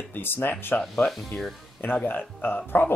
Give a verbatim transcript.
the snapshot button here, and I got uh, probably